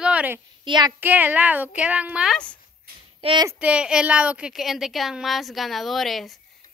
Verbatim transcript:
Y a qué lado quedan más, este, el lado que, que quedan más ganadores.